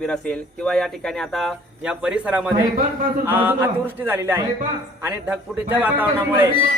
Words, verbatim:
असेल किंवा या ठिकाणी आता या परिसरामध्ये अतिवृष्टी झालेली आहे आणि ढगफुटीच्या वातावरणामुळे